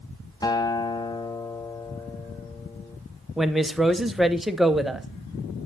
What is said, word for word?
When Miss Rose is ready to go with us.